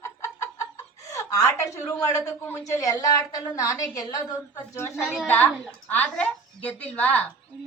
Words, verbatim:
ಆಟ ಶುರು ಮಾಡೋದಕ್ಕೂ ಮುಂಚೆ ಎಲ್ಲಾ ಆಟದಲ್ಲೂ ನಾನೇ ಗೆಲ್ಲೋದು ಅಂತ ಜೋಶಲ್ಲಿದ್ದ, ಆದ್ರೆ ಗೆದ್ದಿಲ್ವಾ?